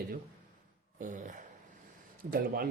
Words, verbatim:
galbaan